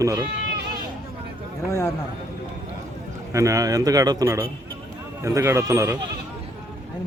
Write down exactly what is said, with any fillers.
ఇరవై ఆరున్నర ఆయన ఎంతకు అడుగుతున్నాడు ఎంతకు అడుగుతున్నారు